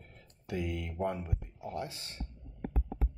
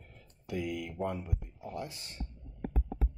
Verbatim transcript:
the one with the ice